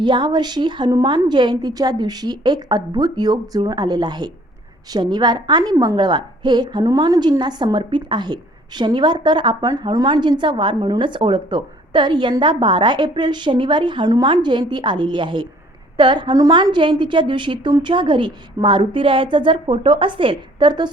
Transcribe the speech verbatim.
यावर्षी हनुमान जयंतीच्या दिवशी एक अद्भुत योग जुळून आलेला आहे। शनिवार आणि मंगळवार हे हनुमानजींना समर्पित आहेत। शनिवार तर आपण हनुमानजींचा वार म्हणूनच ओळखतो, तर यंदा बारा एप्रिल शनिवारी हनुमान जयंती आलेली आहे। तर हनुमान जयंतीच्या दिवशी तुमच्या घरी मारुतीरायाचा जर फोटो असेल तर तो